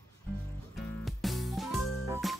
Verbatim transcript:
(no speech)